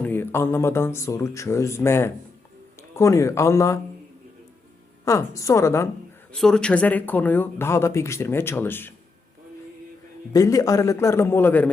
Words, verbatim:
Konuyu anlamadan soru çözme. Konuyu anla. Ha, sonradan soru çözerek konuyu daha da pekiştirmeye çalış. Belli aralıklarla mola vermeye